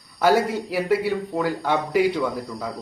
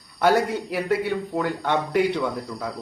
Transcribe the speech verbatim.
അല്ലെങ്കിൽ എന്തെങ്കിലും ഫോണിൽ അപ്ഡേറ്റ് വന്നിട്ടുണ്ടാകും.